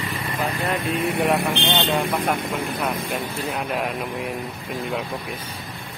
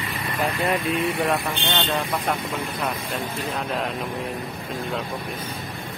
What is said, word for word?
Tepatnya di belakang saya ada pasar Kebun Besar, dan di sini ada nemuin penjual kokis.